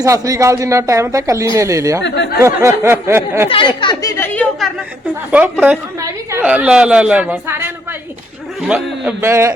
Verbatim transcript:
ਸਤਿ ਸ੍ਰੀ ਅਕਾਲ ਜਿੰਨਾ ਟਾਈਮ ਤਾਂ ਕੱਲੀ ਨੇ ਲੈ ਲਿਆ ਚਾਹੀ ਖਾਦੀ ਨਹੀਂ ਉਹ ਕਰਨਾ ਉਹ ਮੈਂ ਵੀ ਕਹਿੰਦਾ ਲਾ ਲਾ ਲਾ ਸਾਰਿਆਂ ਨੂੰ ਭਾਈ